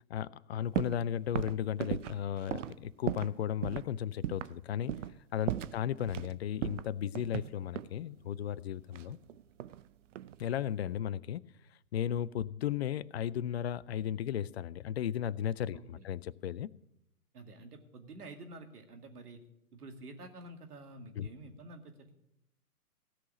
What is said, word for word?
ఆహ్, అనుకున్న దానికంటే ఓ రెండు గంటలు ఎక్ ఆహ్, ఎక్కువ పనుకోవడం వల్ల కొంచెం సెట్ అవుతది. కానీ అదంతా కాని పనండి. అంటే ఇంత బిజీ లైఫ్‌లో మనకి రోజువారీ జీవితంలో ఎలాగంటే అండి మనకి నేను పొద్దున్నే ఐదున్నర, ఐదుకి లేస్తానండి. అంటే ఇది నా దినచర్య అనమాట ఓకే. నేను చెప్పేది. అదే. అంటే పొద్దున్నే 5:30కే అంటే మరి ఇప్పుడు శీతాకాలం కదా! హ్మ్. మీకేమి ఇబ్బంది అనిపించట్లే?